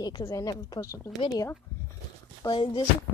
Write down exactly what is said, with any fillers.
because I never posted the video. But this